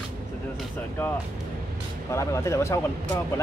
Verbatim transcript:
ส่วนเจอส่วนเสริญก็ขอลาไปก่อนถ้าเกิดว่าชอบก็กด